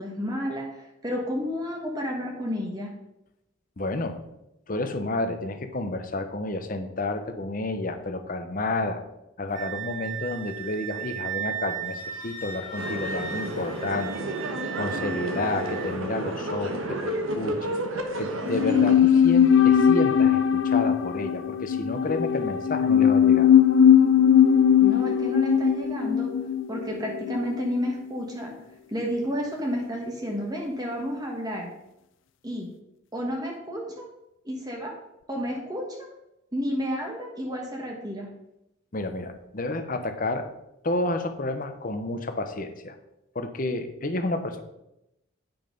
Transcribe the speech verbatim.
es mala, pero ¿cómo hago para hablar con ella? Bueno, tú eres su madre, tienes que conversar con ella, sentarte con ella, pero calmada. Agarrar un momento donde tú le digas, hija, ven acá, yo necesito hablar contigo de algo importante, con seriedad, que te mire a los ojos, que te escuche, que de verdad tú sien- te sientas escuchada por ella, porque si no, créeme que el mensaje no le va a llegar. No, es que no le está llegando porque prácticamente ni me escucha. Le digo eso que me estás diciendo, vente, vamos a hablar. Y o no me escucha y se va, o me escucha, ni me habla, igual se retira. Mira, mira, debes atacar todos esos problemas con mucha paciencia, porque ella es una persona.